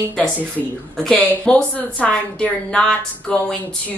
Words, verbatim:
that's it for you, okay? Most of the time, they're not going to